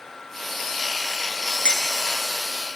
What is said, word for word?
(no speech)